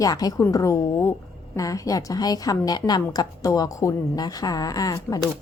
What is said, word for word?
อยากให้คุณรู้นะอยากจะให้คำแนะนำกับตัวคุณนะคะอ่ะมาดู